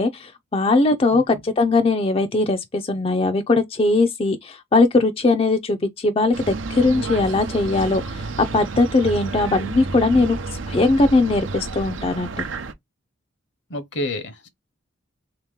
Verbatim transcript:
వాళ్ళతో ఖచ్చితంగా నేను ఏవైతే ఈ రెసిపీస్ ఉన్నాయో అవి కూడా చేసి, వాళ్ళకి రుచి అనేది చూపిచ్చి, వాళ్ళకి దగ్గరుంచి ఎలా చేయాలో, ఆ పద్ధతులు ఏంటో అవన్నీ కూడా నేను స్వయంగా నేను నేర్పిస్తూ ఉంటానండి. ఓకే.